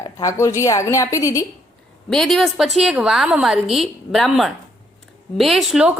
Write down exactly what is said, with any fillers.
ઠાકોરજીએ આજ્ઞા આપી દીધી. બે દિવસ પછી એક વામ માર્ગી બ્રાહ્મણ બે શ્લોક